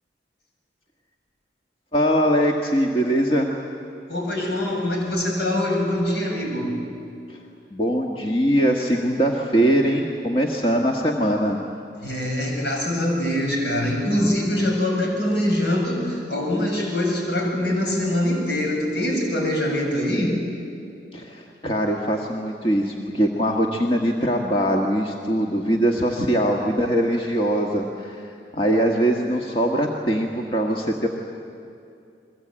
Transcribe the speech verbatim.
Fala, Alex, beleza? Opa, João, como é que você está hoje? Bom dia, amigo. Bom dia, segunda-feira, hein? Começando a semana. É, graças a Deus, cara. Inclusive, eu já estou até planejando algumas coisas para comer na semana inteira. Tu tem esse planejamento aí? Cara, eu faço muito isso, porque com a rotina de trabalho, estudo, vida social, vida religiosa, aí às vezes não sobra tempo para você ter